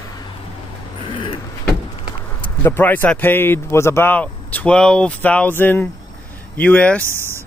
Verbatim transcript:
The price I paid was about twelve thousand U S